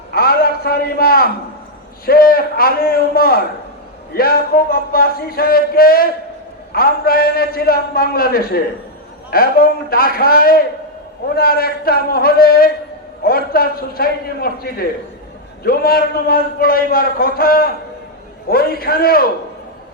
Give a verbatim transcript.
আল-আকসার ইমাম শেখ আলী উমর ইয়াকুব আব্বাসী সাহেবকে আমরা এনেছিলাম বাংলাদেশে, এবং ঢাকায় ওনার একটা মহলে অর্থাৎ সোসাইটি মসজিদে জুমার নামাজ পড়াইবার কথা, ওইখানেও